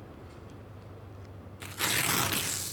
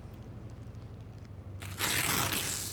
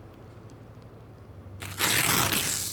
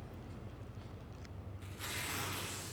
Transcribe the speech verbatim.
(no speech)